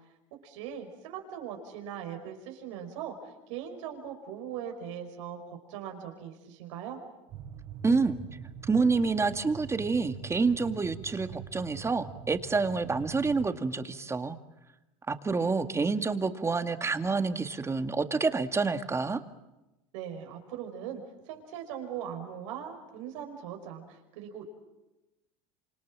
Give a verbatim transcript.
혹시 스마트워치나 앱을 쓰시면서 개인정보 보호에 대해서 걱정한 적이 있으신가요? 음, 부모님이나 친구들이 개인정보 유출을 걱정해서 앱 사용을 망설이는 걸 본 적 있어. 앞으로 개인정보 보안을 강화하는 기술은 어떻게 발전할까? 네, 앞으로는 생체 정보 암호화, 분산 저장, 그리고